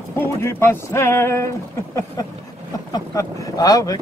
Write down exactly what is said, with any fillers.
Trou du passé avec